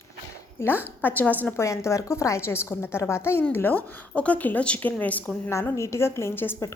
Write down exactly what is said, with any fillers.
ఇలా పచ్చివాసన పోయేంత వరకు ఫ్రై చేసుకున్న తర్వాత ఇందులో ఒక కిలో చికెన్ వేసుకుంటున్నాను. నీట్గా క్లీన్ చేసి పెట్టు